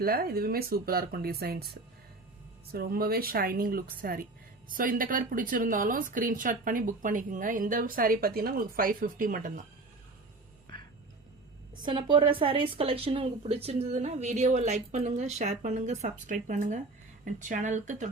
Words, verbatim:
இதுவுமே சூப்பரா இருக்கும் டிசைன்ஸ். ஸோ ரொம்பவே ஷைனிங் லுக் சாரி. ஸோ இந்த கலர் பிடிச்சிருந்தாலும் ஸ்கிரீன்ஷாட் பண்ணி புக் பண்ணிக்கோங்க. இந்த சாரி பார்த்தீங்கன்னா உங்களுக்கு ஃபைவ் ஃபிஃப்டி மட்டும்தான். ஸோ நான் போடுற சாரீஸ் கலெக்ஷன் உங்களுக்கு பிடிச்சிருந்ததுன்னா வீடியோவை லைக் பண்ணுங்க, ஷேர் பண்ணுங்க, சப்ஸ்கிரைப் பண்ணுங்க, அண்ட் சேனலுக்கு